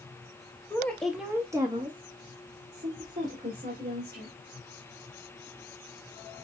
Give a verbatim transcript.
"Poor ignorant devils!" sympathetically said the oyster.